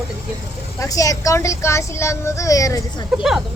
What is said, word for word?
പക്ഷെ അക്കൗണ്ടിൽ കാശില്ല എന്നത് വേറൊരു സത്യം.